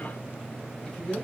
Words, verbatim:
You good?